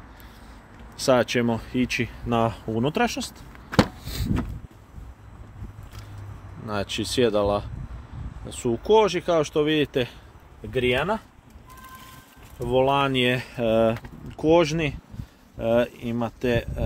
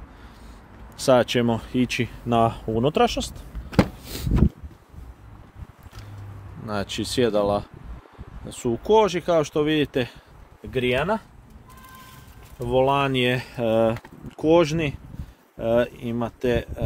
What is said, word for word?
Sada ćemo ići na unutrašnjost. Znači sjedala su u koži kao što vidite, grijana. Volan je e, kožni, e, imate e,